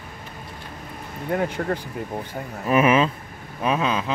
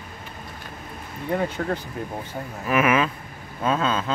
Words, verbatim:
You're gonna trigger some people saying that. Uh huh. Uh huh.